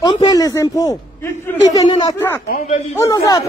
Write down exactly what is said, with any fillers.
On paie les impôts. Ils viennent en attaque. On nous a